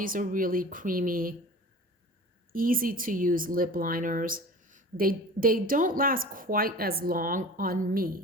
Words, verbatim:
These are really creamy, easy to use lip liners. They, they don't last quite as long on me.